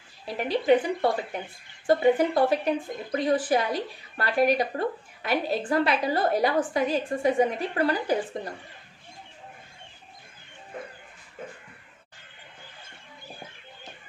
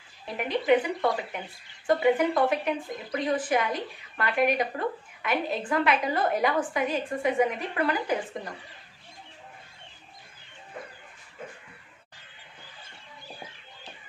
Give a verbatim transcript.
ఏంటంటే present perfect tense. So present perfect tense ఎప్పుడు use చేయాలి మాట్లాడేటప్పుడు అండ్ ఎగ్జామ్ ప్యాటర్న్లో ఎలా వస్తుంది ఎక్సర్సైజ్ అనేది ఇప్పుడు మనం తెలుసుకుందాం.